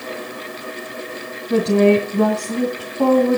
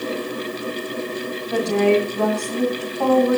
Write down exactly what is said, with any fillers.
A day that looked forward